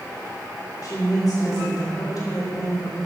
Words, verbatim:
She means as a